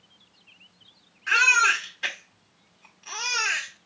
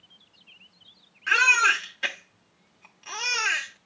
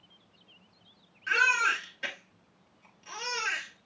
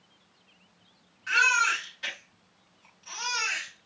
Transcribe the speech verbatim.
(no speech)